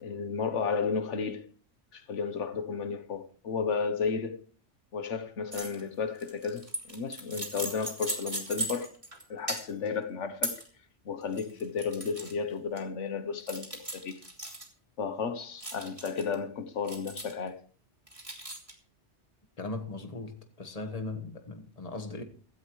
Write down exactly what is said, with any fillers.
المرء على دين خليل، مش فلينظر أحدكم من يخاف. هو بقى زي ده، هو شاف مثلا دلوقتي في كذا، ماشي أنت قدامك فرصة لما تكبر تحسن دايرة معارفك وخليك في الدايرة النضيفة ديت وابعد عن الدايرة الوسخة اللي أنت كنت فيها، فخلاص أنت كده ممكن تطور من نفسك عادي. كلامك مظبوط، بس انا دايما أنا قصدي ايه